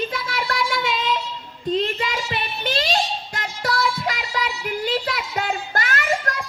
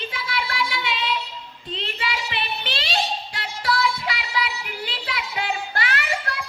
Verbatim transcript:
दिल्लीचा कारभार नव्हे, ती जर पेटली तर तोच कारभार दिल्लीचा दरबार